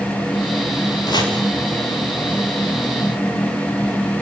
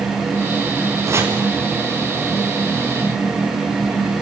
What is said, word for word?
(no speech)